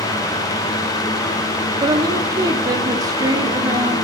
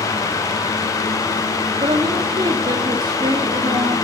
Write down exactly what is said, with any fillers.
But I'm not sure if that was straight.